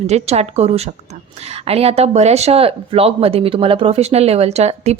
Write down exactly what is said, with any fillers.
म्हणजे चॅट करू शकता. आणि आता बऱ्याचशा व्लॉगमध्ये मी तुम्हाला प्रोफेशनल लेवलच्या टिप्स